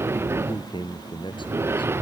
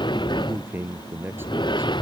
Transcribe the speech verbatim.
Who came the next day.